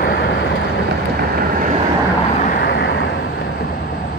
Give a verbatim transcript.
(no speech)